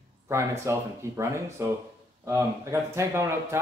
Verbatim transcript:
prime itself and keep running. So um, I got the tank mounted up top.